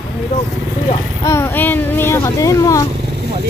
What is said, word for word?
มีโรคเสื้อเออเอ็นเนี่ยเขาจะให้มัว